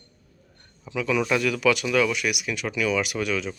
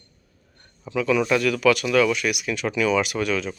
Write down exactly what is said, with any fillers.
আপনার কোনোটা যদি পছন্দ হয় অবশ্যই স্ক্রিনশট নিয়ে হোয়াটসঅ্যাপে যোগাযোগ